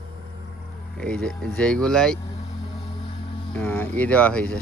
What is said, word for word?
এই যে যেইগুলাই ই দেওয়া হয়েছে